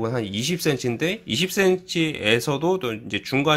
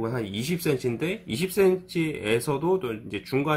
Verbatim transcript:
한 이십 센티미터인데 이십 센티미터에서도 또 이제 중간